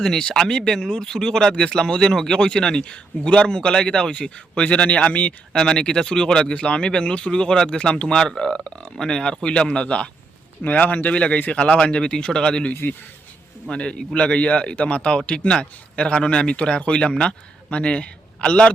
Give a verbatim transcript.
জিনিস আমি বেঙ্গলোর চুরি করাত গেছিলাম ও যেন হকি কইছে নানি গুড়ার মুকালাই কিতা কইছে কইছে নানি আমি মানে কিতা চুরি করাত গেছিলাম আমি বেঙ্গলোর চুরি করাত গেছিলাম তোমার মানে আর কইলাম না যা নয়া পাঞ্জাবি লাগাইছি কালা পাঞ্জাবি তিনশো টাকা দিয়ে লইছি মানে এগুলা গাইয়া এটা মাথাও ঠিক নাই এর কারণে আমি তোরা আর কইলাম না মানে আল্লাহর